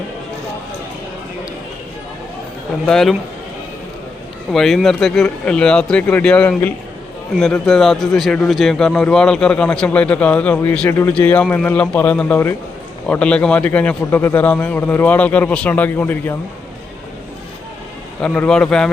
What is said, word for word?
എന്തായാലും വൈകുന്നേരത്തേക്ക് രാത്രിയൊക്കെ റെഡിയാകുമെങ്കിൽ ഇന്നലത്തെ രാത്രിത്തെ ഷെഡ്യൂൾ ചെയ്യും. കാരണം ഒരുപാട് ആൾക്കാർ കണക്ഷൻ ഫ്ലൈറ്റൊക്കെ റീഷെഡ്യൂൾ ചെയ്യാം എന്നെല്ലാം പറയുന്നുണ്ട് അവർ. ഹോട്ടലിലേക്ക് മാറ്റിക്കഴിഞ്ഞാൽ ഫുഡൊക്കെ തരാമെന്ന്. ഇവിടുന്ന് ഒരുപാട് ആൾക്കാർ പ്രശ്നം ഉണ്ടാക്കിക്കൊണ്ടിരിക്കുകയാണ്. കാരണം ഒരുപാട് ഫാമിലി